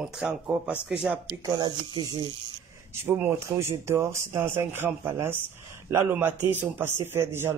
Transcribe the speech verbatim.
montrer encore parce que j'ai appris qu'on a dit que je, je peux montrer où je dors. C'est dans un grand palace. Là, le matin, ils sont passés faire déjà